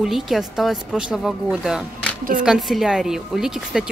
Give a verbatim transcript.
Улики осталось с прошлого года, да. Из канцелярии. Улики, кстати,